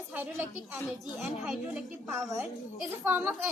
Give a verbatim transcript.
Hydroelectric energy and hydroelectric power is a form of